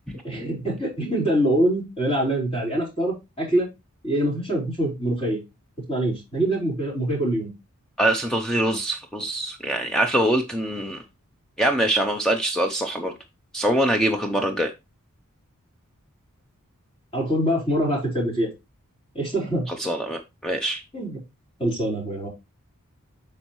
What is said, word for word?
انت اللي قول العب اللعبه بتاعتي، انا اختار اكله هي ما فيهاش ما فيهاش ملوخيه. ما تقنعنيش هجيب لك ملوخيه ملوخية كل يوم. اه بس انت قلت لي رز رز، يعني عارف لو قلت ان، يا عم ماشي يا عم، ما سألتش السؤال صح برضه. بس عموما هجيبك المرة الجاية. او خد بقى في مره بقى تكسبني فيها. قشطه. خلصانة، ماشي. خلصانه يا اخويا.